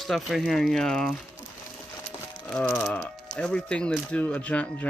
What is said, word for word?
Stuff in here, y'all. Uh, everything to do a junk journal.